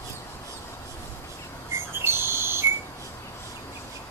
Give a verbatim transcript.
(no speech)